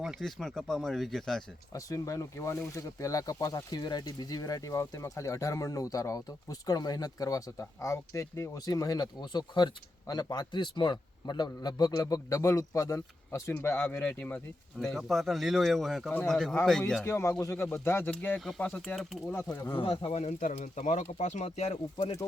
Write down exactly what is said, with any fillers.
ત્રીસ મણ કપા અમારે વીઘે થશે. અશ્વિનભાઈનું કહેવાનું એવું છે કે પહેલા કપાસ આખી વેરાયટી બીજી વેરાયટી વાવતે એમાં ખાલી અઢાર મણનો ઉતારો આવતો, પુષ્કળ મહેનત કરવા છતાં આ વખતે એટલી ઓછી મહેનત, ઓછો ખર્ચ અને પાંત્રીસ મણ મતલબ લગભગ લગભગ ડબલ ઉત્પાદન અશ્વિનભાઈ આ વેરાયટીમાંથી. કપાસ લીલો એવો છે. કપાસ કેવા માંગુ છું કે બધા જગ્યાએ કપાસ અત્યારે ઓલા થયા પૂરા થવાની અંતર, તમારો કપાસમાં અત્યારે ઉપરની